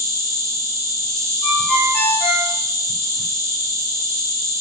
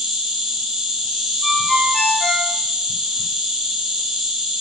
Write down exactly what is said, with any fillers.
(no speech)